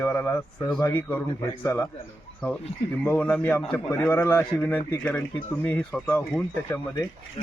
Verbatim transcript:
परिवाराला सहभागी करून घेत चला. किंबहुना मी आमच्या परिवाराला अशी विनंती करेन की तुम्ही ही स्वतःहून त्याच्यामध्ये